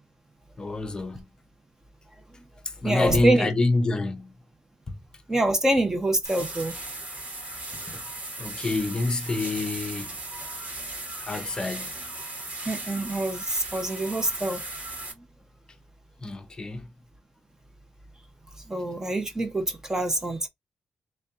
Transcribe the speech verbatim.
Also, but Me, me, I I was staying didn't, I in didn't join. me, I was staying in the hostel, bro. Okay, you didn't stay outside. Mm-mm, I was I was in the hostel. Okay. So I usually go to class on